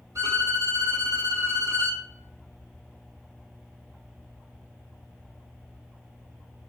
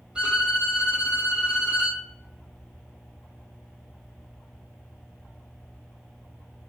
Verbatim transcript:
(no speech)